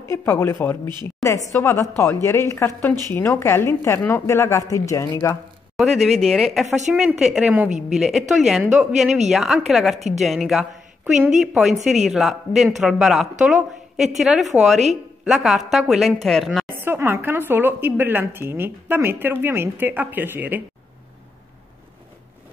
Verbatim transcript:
e poi con le forbici. Adesso vado a togliere il cartoncino che è all'interno della carta igienica. Potete vedere, è facilmente removibile e togliendo viene via anche la carta igienica, quindi puoi inserirla dentro al barattolo e tirare fuori la carta, quella interna. Adesso mancano solo i brillantini da mettere ovviamente a piacere.